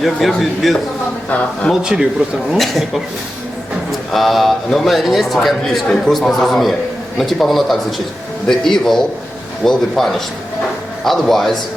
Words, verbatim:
Я, я без, без а, молчаливый, просто ну, не пошел. А, ну в мене він є тільки англійською, просто не зрозуміє. Ну типа воно так звучить. The evil will be punished. Otherwise,